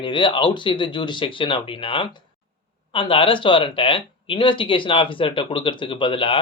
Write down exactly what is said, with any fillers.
இது out side the jurisdiction அப்படின்னா அந்த அரெஸ்ட் வாரண்ட்டை இன்வெஸ்டிகேஷன் ஆஃபீஸர்கிட்ட கொடுக்கறதுக்கு பதிலாக